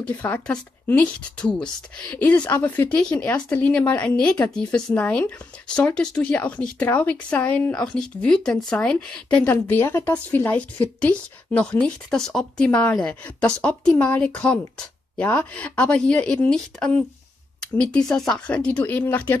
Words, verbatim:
gefragt hast, nicht tust. Ist es aber für dich in erster Linie mal ein negatives Nein, solltest du hier auch nicht traurig sein, auch nicht wütend sein, denn dann wäre das vielleicht für dich noch nicht das Optimale. Das Optimale kommt, ja, aber hier eben nicht ähm, mit dieser Sache, die du eben, nach der